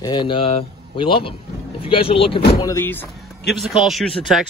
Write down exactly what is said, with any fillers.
and uh, we love them. If you guys are looking for one of these, give us a call, shoot us a text.